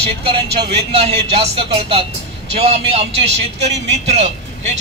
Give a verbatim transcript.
शेतकऱ्यांच्या वेदना हे जास्त कळतात। जेव्हा आम्ही आमचे शेतकरी मित्र हे